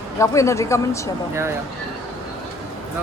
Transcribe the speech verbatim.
Ja, aku yang recommend siya ba? Yeah, yeah.